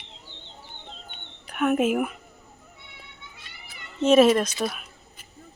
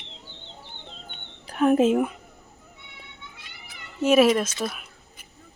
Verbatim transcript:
कहाँ गई हो? ये रहे दोस्तों,